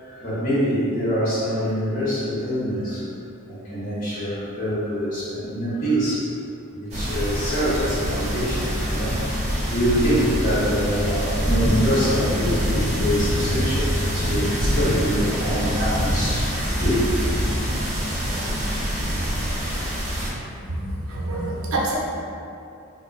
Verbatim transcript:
But maybe there are some universal elements like connection, purpose, and inner peace, which uh, serve as a foundation. You know, do you think that uh, no universal ability is essential to still in your own hands?